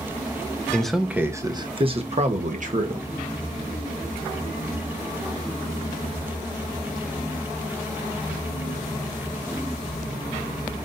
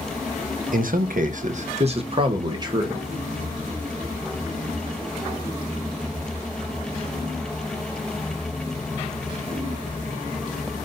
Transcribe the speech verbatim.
In some cases, this is probably true.